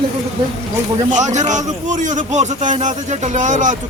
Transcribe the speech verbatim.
ਅੱਜ ਰਾਤ ਨੂੰ ਪੂਰੀ ਉੱਥੇ ਫੋਰਸ ਤਾਇਨਾਤ ਜੇ ਡੱਲਿਆ ਰਾਤ